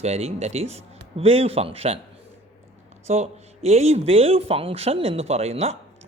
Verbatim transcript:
varying, that is wave function. So ഈ wave function എന്ന് പറയുന്ന